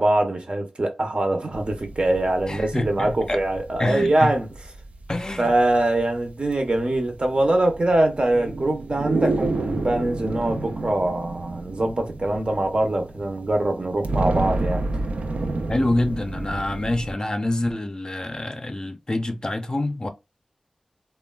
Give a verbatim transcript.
بعض، مش عارف تلقحوا على بعض في الك... على الناس اللي معاكم في يعني. فيعني الدنيا جميلة. طب والله لو كده انت الجروب ده عندك، ممكن بقى ننزل نقعد بكرة نظبط الكلام ده مع بعض، لو كده نجرب نروح مع بعض يعني. حلو جدا، انا ماشي، انا هنزل البيج بتاعتهم